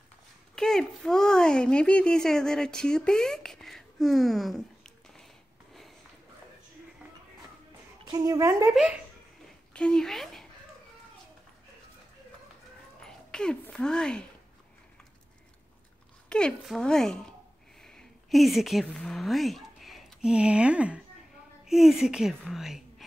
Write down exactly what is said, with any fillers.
Good boy. Maybe these are a little too big? Hmm. Can you run, baby? Can you run? Good boy. Good boy. He's a good boy. Yeah. He's a good boy.